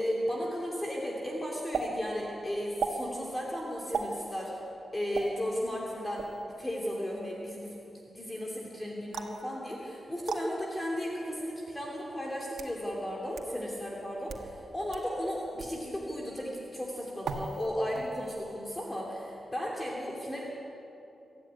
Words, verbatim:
E, bana kalırsa evet, en başta öyleydi yani. E, sonuçta zaten bu senaristler e, George Martin'den feyz alıyor. Hani biz, biz diziyi nasıl bitirelim bilmem falan diye. Muhtemelen o da kendi kafasındaki planları paylaştığı yazarlarda, senaristler pardon. Onlar da onu bir şekilde uydu. Tabii ki çok saçmalılar. O ayrı bir konusu konusu ama bence bu final